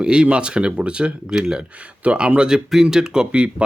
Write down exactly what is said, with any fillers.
এই মাঝখানে পড়েছে গ্রিনল্যান্ড। তো আমরা যে প্রিন্টেড কপি